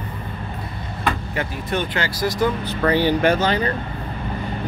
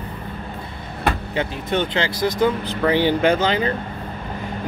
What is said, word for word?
Got the Utilitrack system, spray-in bed liner.